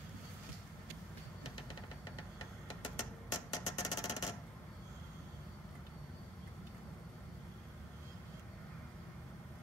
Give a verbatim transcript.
(no speech)